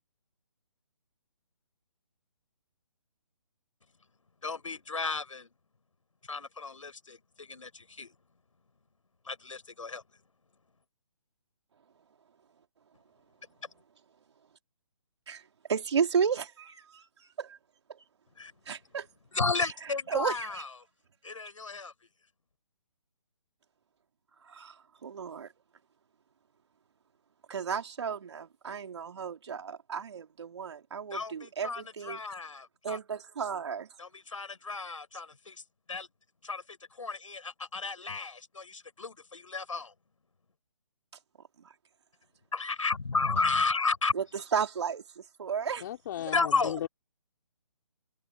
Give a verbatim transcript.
Don't be driving, trying to put on lipstick, thinking that you're cute. Like the lipstick will help it. Excuse me? No lipstick now. It ain't gonna help you. Lord. Because I sure enough, I ain't gonna hold y'all. I am the one. I will Don't do everything in the car. Don't be trying to drive, trying to fix that, trying to fix the corner end of, of that lash. No, you should have glued it before you left home. Oh my God. What the stoplights is for. Okay. No.